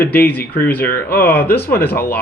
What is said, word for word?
The Daisy Cruiser. Oh, this one is a lot.